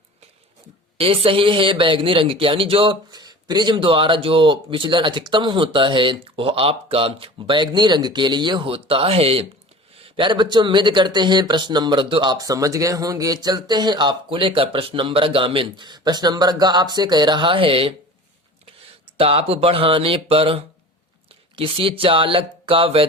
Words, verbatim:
ए सही है बैगनी रंग की, यानी जो प्रिज्म द्वारा जो विचलन अधिकतम होता है वह आपका बैगनी रंग के लिए होता है। प्यारे बच्चों, उम्मीद करते हैं प्रश्न नंबर दो आप समझ गए होंगे। चलते हैं आपको लेकर प्रश्न नंबर ग में। प्रश्न नंबर ग आपसे कह रहा है ताप बढ़ाने पर किसी चालक का